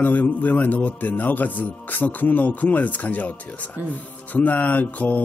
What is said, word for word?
あの上まで登ってなおかつその雲の奥まで掴んじゃおうっていうさ、うん、そんなこう